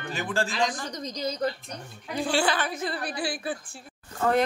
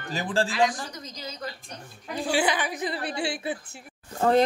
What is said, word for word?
লেবুটা দিলাম না, আমি শুধু ভিডিওই করছি আমি শুধু ভিডিওই করছি